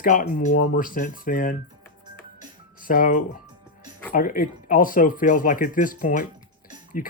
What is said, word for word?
gotten warmer since then. So I, it also feels like at this point, you